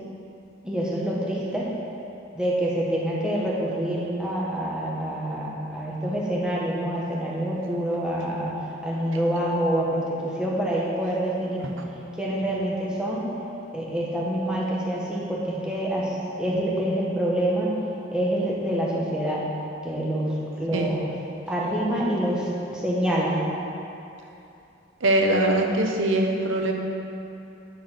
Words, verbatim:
Y eso es lo triste de que se tenga que recurrir a, a, a estos escenarios, ¿no? A escenarios oscuros, a, al mundo bajo, a prostitución, para ellos poder definir quiénes realmente son. Eh, está muy mal que sea así, porque es que es, es el problema es el de la sociedad, que los, los sí. arrima y los señala. Eh, la verdad es que sí, es un problema.